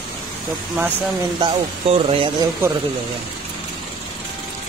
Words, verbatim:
Masnya minta ukur ya, ukur dulu ya.